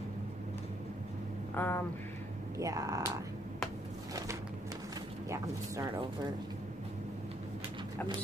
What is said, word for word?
Um, yeah. Yeah, I'm gonna start over. I'm just